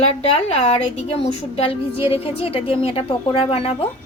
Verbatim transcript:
ছোলার ডাল আর এদিকে মুসুর ডাল ভিজিয়ে রেখেছি, এটা দিয়ে আমি একটা পকোড়া বানাবো।